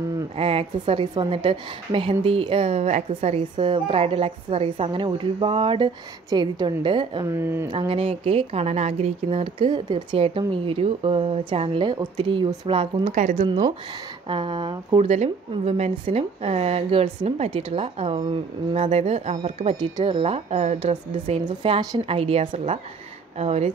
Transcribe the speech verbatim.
Accessories വന്നിട്ട് mehndi accessories, bridal accessories, അങ്ങനെ ഒരുപാട് ചെയ്തിട്ടുണ്ട്. അങ്ങനെയൊക്കെ കാണാൻ ആഗ്രഹിക്കുന്നവർക്ക് തീർച്ചയായിട്ടും ഈ ഒരു ചാനൽ ഒത്തിരി യൂസ്ഫുൾ ആകുമെന്ന് കരുതുന്നു. കൂടുതലും വിമൻസിനും ഗേൾസിനും പറ്റിയിട്ടുള്ള, അതായത് അവർക്ക് പറ്റിയിട്ടുള്ള ഡ്രസ് ഡിസൈൻസ്, ഫാഷൻ ഐഡിയാസുള്ള ഒരു